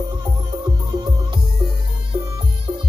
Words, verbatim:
(no speech)